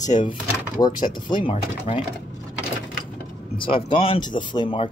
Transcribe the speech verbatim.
works at the flea market, right? And so I've gone to the flea market